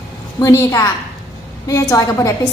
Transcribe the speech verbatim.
มื้อนี้ก็แม่ยายจอยก็บ่ได้ไป